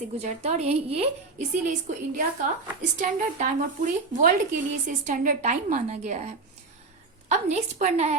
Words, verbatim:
से गुजरता है और ये ये इसीलिए इसको इंडिया का स्टैंडर्ड टाइम और पूरे वर्ल्ड के लिए इसे स्टैंडर्ड टाइम माना गया है। अब नेक्स्ट पढ़ना है